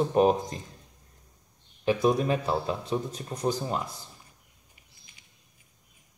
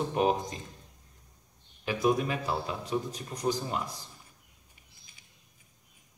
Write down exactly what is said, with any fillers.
suporte é todo em metal, tá? Tudo tipo fosse um aço.